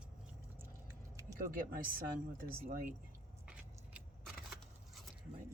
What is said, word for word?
Go get my son with his light.